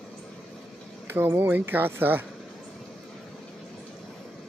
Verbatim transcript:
Como en casa.